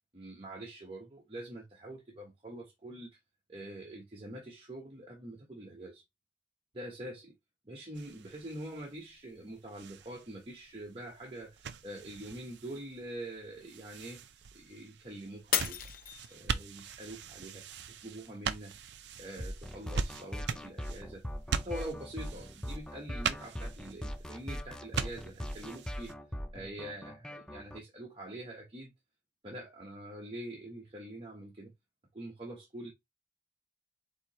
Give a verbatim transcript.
م معلش برضه لازمًا تحاول تبقى مخلّص كل آآ التزامات الشغل قبل ما تاخد الأجازة، ده أساسي، بحيث إن بحيث إن هو ما فيش متعلقات، ما فيش بقى حاجة آآ اليومين دول آه، يعني إيه، يكلموك عليها، آآ يسألوك عليها، يطلبوها منك، آآ تخلّص أوراقك في الأجازة، حتى ولو بسيطة، دي بتقلل المتعة بتاعة ال التمرين بتاعة الأجازة، هيكلموك فيها، هي يعني هيسألوك عليها أكيد، فلأ أنا ليه إيه اللي يخلّيني أعمل كده؟ أكون مخلّص كل